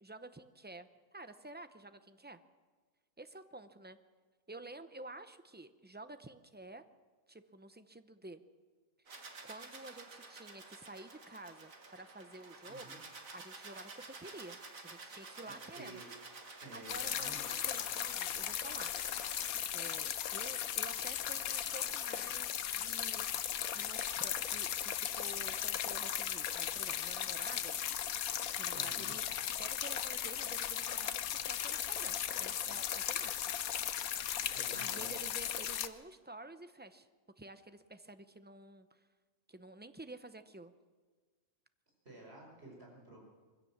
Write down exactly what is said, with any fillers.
Joga quem quer. Cara, será que joga quem quer? Esse é o ponto, né? Eu lembro, eu acho que joga quem quer, tipo, no sentido de quando a gente tinha que sair de casa para fazer o jogo, a gente jogava porque queria. A gente tinha que ir lá querendo. Agora, eu vou falar. É, eu, eu até tenho um pouco mais de, de, de, de tipo, como que eu não tenho isso. Mas, por exemplo, meu namorado, meu namorado, ele pega o telefone dele, ele deve jogar no Instagram. Ele vê, ele vê um stories e fecha. Porque acho que eles percebem que não... que não, nem queria fazer aquilo. Será que ele tá com problema?